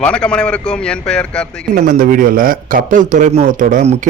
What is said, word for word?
வணக்கம் அனைவருக்கும், என் பெயர் கார்த்திக். நம்ம இந்த வீடியோவில் கப்பல் துறைமுகத்தோட முக்கிய